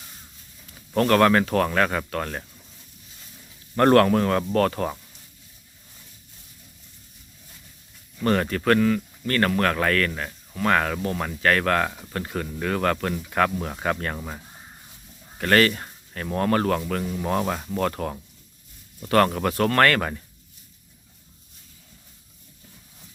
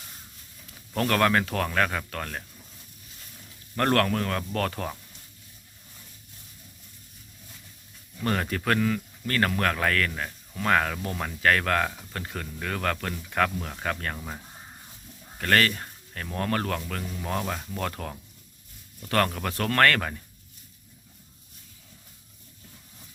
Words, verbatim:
ผมกับว่าเป็นถ่วงแล้วครับตอนแรกมาหลวงมือว่าบ่อถ่วงเมื่อที่เพิ่นมีน้ำเมือกไหลน่ะมาบ่มั่นใจว่าเพิ่นขึ้นหรือว่าเพิ่นคับเมือกคับยังมาก็เลยให้หมอมาหลวงเบิ่งหมอว่าบ่อถ่วงบ่อถ่วงกับผสมไหมบัดนี้